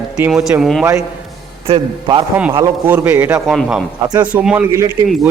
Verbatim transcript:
Team হচ্ছে Mumbai, perform ভালো করবে এটা কনফার্ম। আচ্ছা শুভমান গিলের টিম